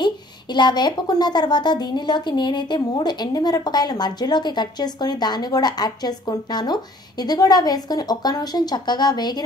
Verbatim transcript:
ఇలా వేపుకున్న తర్వాత దీనిలోకి నేనైతే మూడు ఎండుమిరపకాయలు మధ్యలోకి కట్ చేసుకొని దాన్ని కూడా యాడ్ చేసుకుంటున్నాను. ఇది కూడా వేసుకొని ఒక్క నిమిషం చక్కగా వేగిన